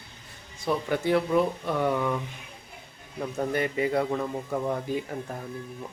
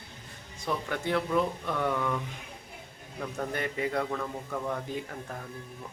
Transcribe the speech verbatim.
so ಪ್ರತಿಯೊಬ್ಬರು ನಮ್ಮ ತಂದೆ ಬೇಗ ಗುಣಮುಖವಾಗಲಿ ಅಂತ ನಿಮ್ಮ